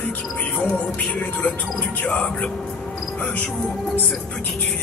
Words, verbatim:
qui vivons au pied de la tour du diable. Un jour, cette petite fille